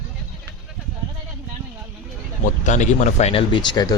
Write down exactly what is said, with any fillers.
మొత్తానికి మన ఫైనల్ బీచ్కి అయితే